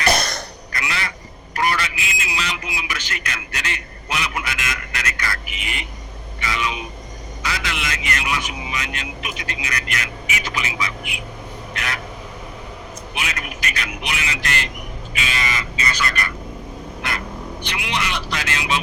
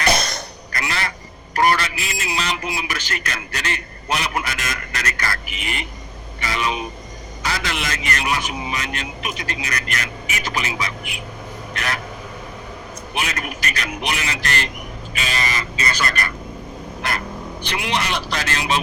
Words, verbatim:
Karena produk ini mampu membersihkan. Jadi walaupun ada dari kaki, kalau ada lagi yang langsung menyentuh titik meridian, itu paling bagus. Ya, boleh dibuktikan, boleh nanti uh, dirasakan. Nah, semua alat tadi yang bagus